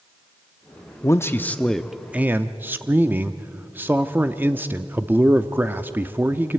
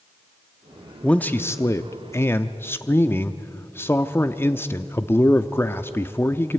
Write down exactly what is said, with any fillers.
Once he slipped and, screaming, saw for an instant a blur of grass before he could